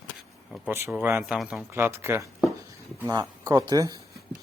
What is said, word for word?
Potrzebowałem tamtą klatkę na koty.